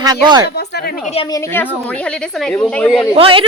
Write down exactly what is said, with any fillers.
সাগৰ আমি এনেকে আছো মৰিহালি দেছ নাই